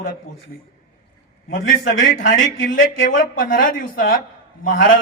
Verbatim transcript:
पोहोचली. मधली सगळी ठाणी किल्ले केवळ पंधरा दिवसात महाराज